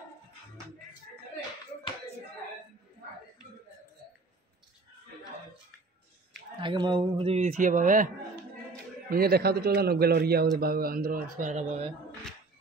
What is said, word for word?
आगे मैं मुझे थी बाबे मुझे देखा तो चला ना गलोरिया अंदर बाबे